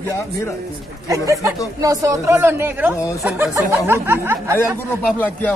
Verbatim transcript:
Ya, mira, colorcito. Nosotros los negros. No, eso, eso va junto. Hay algunos más blanqueados.